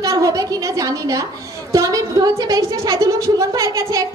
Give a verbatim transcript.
হবে কিনা জানি না। তো আমি হচ্ছে ব্যারিস্টার সাইদুল হক সুমন ভাইয়ের কাছে